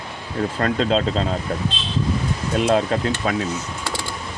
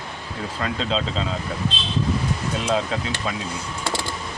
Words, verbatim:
இது front டாட்டுக்கான hair cut. எல்லா hair கட்டையும் பண்ணிடணும்.